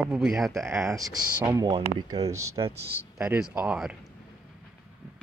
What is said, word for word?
Probably had to ask someone because that's that is odd.